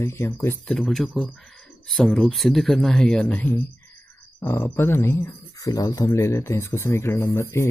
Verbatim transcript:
कि हमको इस त्रिभुजों को समरूप सिद्ध करना है या नहीं, आ, पता नहीं। फिलहाल तो हम ले लेते हैं इसको समीकरण नंबर एक।